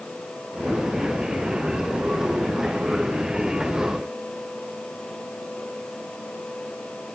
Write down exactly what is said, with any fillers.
(no speech)